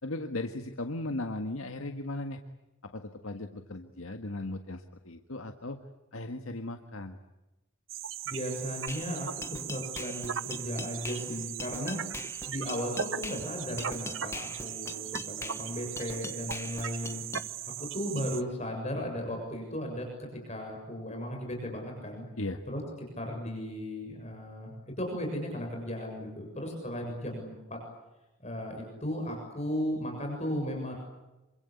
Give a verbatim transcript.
Tapi dari sisi kamu menanganinya akhirnya gimana nih? Apa tetap lanjut bekerja dengan mood yang seperti itu atau akhirnya cari makan? Biasanya aku tetap lanjut kerja aja sih, karena di awal tuh aku nggak sadar kenapa aku suka gampang bete dan lain-lain. Aku tuh baru sadar ada waktu itu ada ketika aku emang lagi bete banget kan, Iya. terus sekitar di, eee, itu aku betenya karena kerjaan gitu. Terus setelah di jam empat eee, itu aku makan tuh memang.